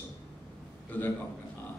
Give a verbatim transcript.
就在搞的啊。